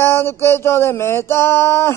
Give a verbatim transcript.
抜けちょでめた